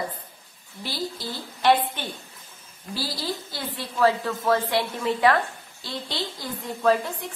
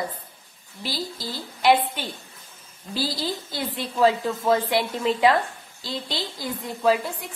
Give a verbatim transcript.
B E S T. B E is equal to four centimeter. E T is equal to six